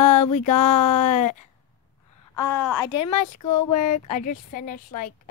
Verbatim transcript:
Uh, we got, uh, I did my schoolwork. I just finished like